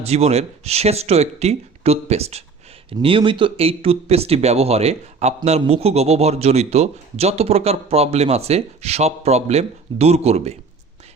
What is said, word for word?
জীবনের শ্রেষ্ঠ একটি টুথপেস্ট। নিয়মিত এই টুথপেস্টটি ব্যবহারে আপনার মুখ গহ্বরজনিত যত প্রকার প্রবলেম আছে সব প্রবলেম দূর করবে।